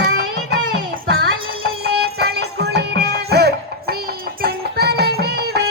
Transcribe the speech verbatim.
(no speech)